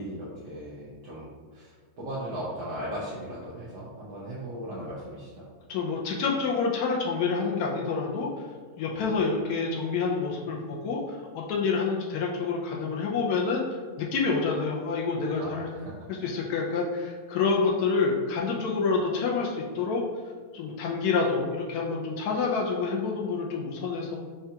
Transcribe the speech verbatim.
이렇게 좀 뽑아주는 업자나 알바시를 해서 한번 해 보라는 말씀이시죠? 저 뭐 직접적으로 차를 정비를 하는 게 아니더라도 옆에서 이렇게 정비하는 모습을 보고 어떤 일을 하는지 대략적으로 가늠을 해 보면은 느낌이 오잖아요. '아 이거 내가 잘 할 수 있을까?' 약간 그런 것들을 간접적으로라도 체험할 수 있도록 좀 단기라도 이렇게 한번 좀 찾아 가지고 해 보는 거를 좀 우선해서